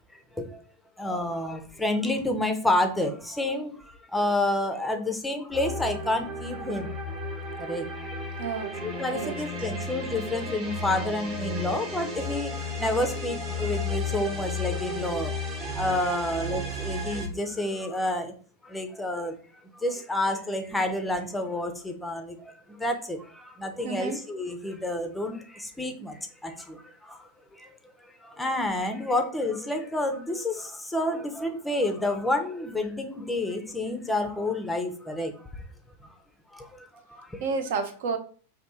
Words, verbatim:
uh, friendly to my father. Same uh, at the same place, I can't keep him. Correct. So there is a Okay. difference, huge difference between father and in-law, but he never speak with me so much like in-law. Uh, like he just say uh, like uh, just ask like had a lunch or what, Shiba. Like that's it. Nothing else. Mm-hmm. He he uh, don't speak much actually. And what else? Like uh, this is a different way. The one wedding day changed our whole life. Correct. Yes, of course.